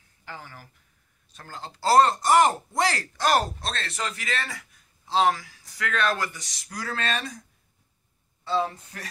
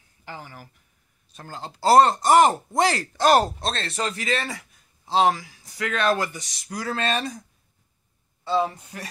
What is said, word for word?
I don't know. So I'm gonna up. Oh, oh, wait. Oh, okay. So if you didn't um figure out what the Spooderman um